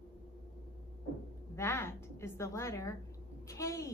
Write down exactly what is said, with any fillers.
That is the letter K.